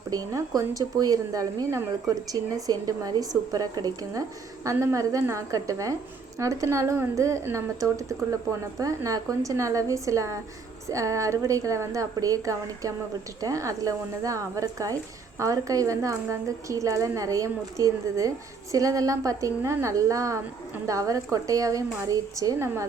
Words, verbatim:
அப்படின்னா கொஞ்சம் பூ இருந்தாலுமே நம்மளுக்கு ஒரு சின்ன செண்டு மாதிரி சூப்பராக கிடைக்குங்க. அந்த மாதிரி தான் நான் கட்டுவேன். அடுத்த நாளும் வந்து நம்ம தோட்டத்துக்குள்ளே போனப்போ நான் கொஞ்ச நாளாகவே சில அறுவடைகளை வந்து அப்படியே கவனிக்காமல் விட்டுட்டேன். அதில் ஒன்று தான் அவரைக்காய். அவரைக்காய் வந்து அங்கங்கே கீழால் நிறைய முத்தி இருந்தது. சிலதெல்லாம் பார்த்திங்கன்னா நல்லா அந்த அவரை கொட்டையாகவே மாறிடுச்சு. நம்ம